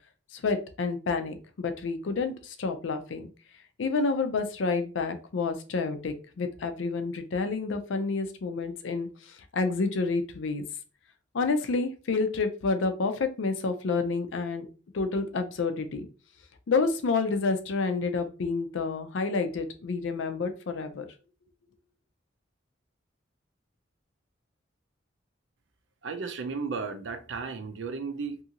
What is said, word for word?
sweat, and panic, but we couldn't stop laughing. Even our bus ride back was chaotic, with everyone retelling the funniest moments in exaggerate ways. Honestly, field trips were the perfect mix of learning and total absurdity. Those small disasters ended up being the highlighted we remembered forever. I just remembered that time during the